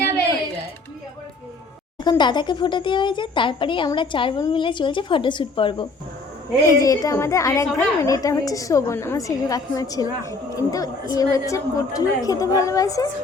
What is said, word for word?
এখন দাদাকে ফটো দেওয়া হয়েছে, তারপরেই আমরা চার বোন মিলে চলছে ফটোশ্যুট পর্ব। এই যে এটা আমাদের আর এক ভাই, মানে এটা হচ্ছে শোভন, আমার সেজু কাকিমার ছেলে, কিন্তু এ হচ্ছে প্রচুর খেতে ভালোবাসে।